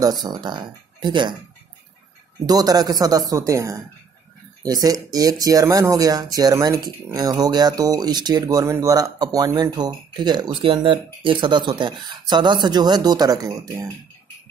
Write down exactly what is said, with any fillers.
सदस्य होता है। ठीक है, दो तरह के सदस्य होते हैं, जैसे एक चेयरमैन हो गया, चेयरमैन हो गया तो स्टेट गवर्नमेंट द्वारा अपॉइंटमेंट हो, ठीक है, उसके अंदर एक सदस्य होते हैं। सदस्य जो है दो तरह के होते हैं,